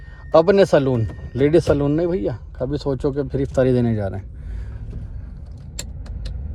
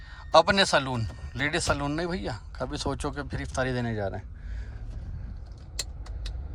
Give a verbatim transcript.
अपने salon, ladies salon नहीं भैया, कभी सोचो कि फिर इफ्तारी देने जा रहे हैं।